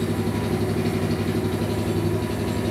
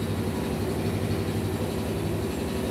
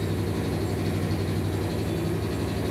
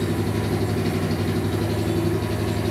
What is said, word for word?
(no speech)